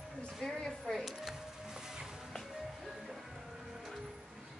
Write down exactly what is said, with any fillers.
He was very afraid.